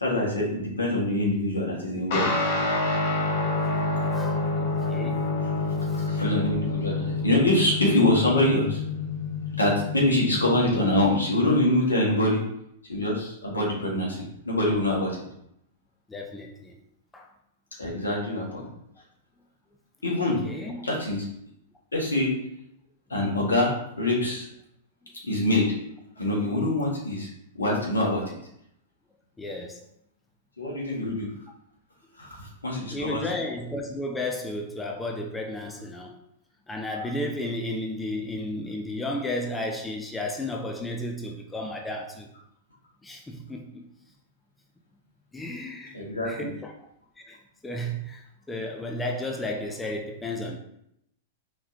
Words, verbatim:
As I said, it depends on the individual that is involved. Okay. Depends on the individual. You know, if if it was somebody else that maybe she discovered it on her own, she wouldn't even tell anybody. She would just abort the pregnancy. Nobody would know about it. Definitely. Exactly my point. Even Okay. that is, let's say an oga rapes his maid. You know, he wouldn't want his wife to know about it. Yes. So what do you think he will do once he He will discovers try it? his possible best to, to abort the pregnancy now. And I believe in, in the in, in the young girl's eye, she, she has seen opportunity to become madam too. Exactly. So, so but like just like they said, it depends on